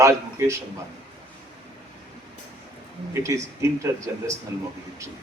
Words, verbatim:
Raj Mukesh Ambani. It is intergenerational mobility.